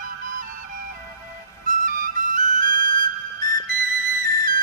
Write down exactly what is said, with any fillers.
(no speech)